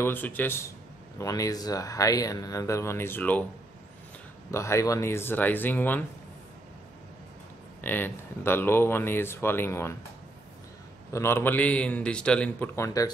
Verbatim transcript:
level switches, one is high and another one is low. The high one is rising one and the low one is falling one. So normally in digital input contacts